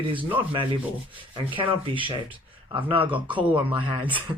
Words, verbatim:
It is not malleable and cannot be shaped. I've now got coal on my hands.